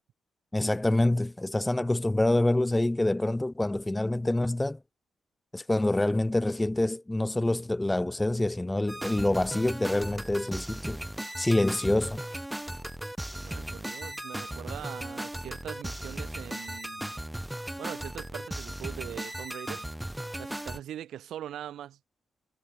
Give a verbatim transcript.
Exactamente. Estás tan acostumbrado a verlos ahí que de pronto cuando finalmente no están, es cuando realmente resientes no solo es la ausencia, sino el, lo vacío que realmente es el sitio. Silencioso. Así es, me recuerda a ciertas misiones en, bueno, ciertas partes del juego de Tomb Raider, las que estás así de que solo nada más.